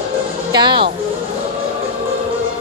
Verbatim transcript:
เก้า